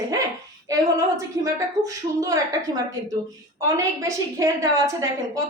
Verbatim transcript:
হ্যাঁ এই হলো হচ্ছে খিমারটা, খুব সুন্দর একটা খিমার, কিন্তু অনেক বেশি ঘের দেওয়া আছে। দেখেন কত